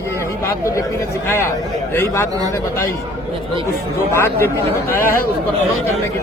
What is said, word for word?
यही बात तो जेपी ने सिखाया, यही बात उन्होंने बताई, उस जो बात जेपी ने बताया है उस पर अमल करने की